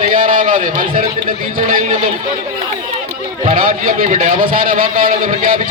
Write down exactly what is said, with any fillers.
തയ്യാറാകാതെ മത്സരത്തിന്റെ തീച്ചുളയിൽ നിന്നും പരാജയം ഇവിടെ അവസാന വാക്കാണെന്ന് പ്രഖ്യാപിച്ചു.